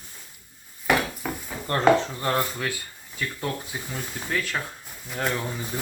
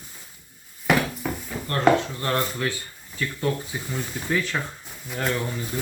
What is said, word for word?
Кажуть, що зараз весь тік-ток в цих мультипечах. Я його не дивлюся.